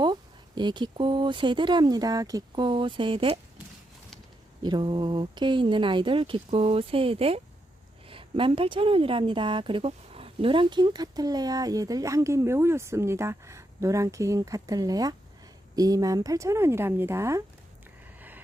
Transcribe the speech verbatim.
예, 기꽃 세대랍니다. 기꽃 세대. 이렇게 있는 아이들 기꽃 세대 만 팔천 원이랍니다. 그리고 노란킹 카틀레아 얘들 향기 매우 좋습니다. 노란킹 카틀레아 이만 팔천 원이랍니다.